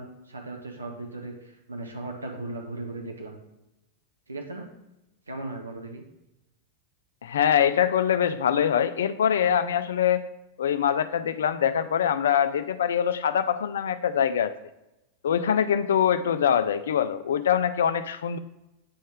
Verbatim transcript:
সাথে হচ্ছে সব ভিতরে মানে শহরটা ঘুরলাম, ঘুরে ঘুরে দেখলাম। ঠিক আছে না? কেমন হয় বলো দেখি? হ্যাঁ, এটা করলে বেশ ভালোই হয়। এরপরে আমি আসলে ওই মাজারটা দেখলাম, দেখার পরে আমরা যেতে পারি হলো সাদা পাথর নামে একটা জায়গা আছে। তো ওইখানে কিন্তু একটু যাওয়া যায়, কি বলো? ওইটাও নাকি অনেক সুন্দর।